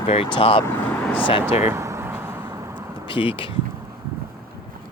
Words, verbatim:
very top, center, the peak.